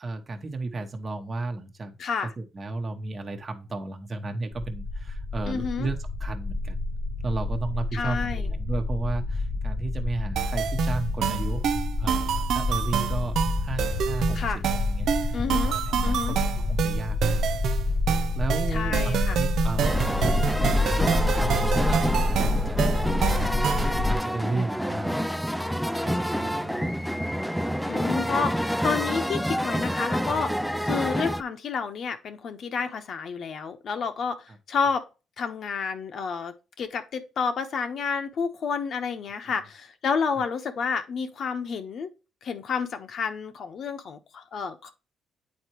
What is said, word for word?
เอ่อ การที่จะมีแผนสำรองว่า หลังจากค่เกษะ ียณแล้วเรามีอะไรทำต่อหลังจากนั้นเนี่ย ก็เป็น เอ่อ อือฮึ เรื่องสำคัญเหมือนกัน แล้วเราก็ต้องรับผิใชดชอบตรงนี้เอ่ งด้วย เพราะว่าการที่จะไปหาใครที่จ้างคนอายุ อ่า ถ้า early ก็ ห้าห้าหกค่ะ สิบ อย่างเงี้ย อือฮึ ก็ในอนาอือฮึ คตมันก็คงจะยาก แล้ว ใช่ค่ะ อ่า อืม ก็ตอนนี้ที่คิดไว้นะคะ แล้วก็คือด้วยความที่เราเนี่ยเป็นคนที่ได้ภาษาอยู่แล้ว แล้วเราก็ครับ ชอบทำงาน เอ่อ เกี่ยวกับติดต่อประสานงานผู้คน อะไรอย่างเงี้ยค่ะ แล้วเราอครับ ะรู้สึกว่า มีความเห็น เห็นความสำคัญของเรื่องของ ค เอ่อ ค